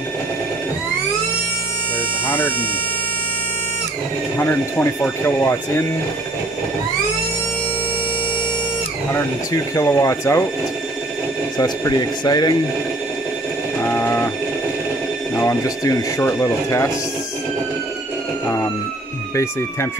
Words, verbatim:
There's one hundred and, one hundred twenty-four kilowatts in, one hundred two kilowatts out, so that's pretty exciting. Uh, now I'm just doing short little tests. Um, basically temperature